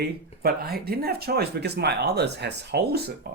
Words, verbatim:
But I didn't have choice because my others has holes